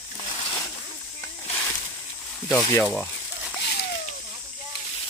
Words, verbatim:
ดอกเดียวบ่